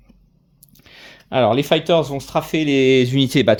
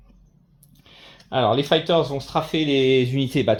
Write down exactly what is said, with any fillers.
Alors les fighters vont straffer les unités, bah